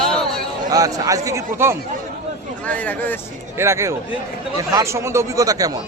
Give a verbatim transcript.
আচ্ছা, আজকে কি প্রথম? এর আগেও। এর আগেও। হাট সম্বন্ধে অভিজ্ঞতা কেমন?